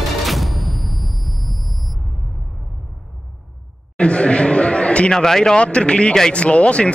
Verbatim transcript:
Tina Weirater, gleich geht's los. In